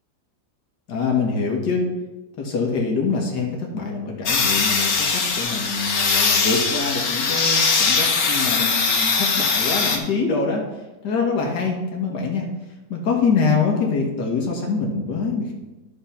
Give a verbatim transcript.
À, mình hiểu chứ. Thực sự thì đúng là xem cái thất bại là một cái trải nghiệm mà một cái cách để mình, à, gọi là, vượt qua được những cái cảm giác khi mà mình thất bại quá nản chí đồ đó, nó rất rất là hay. Cảm ơn bạn nha. Mà có khi nào á, cái việc tự so sánh mình với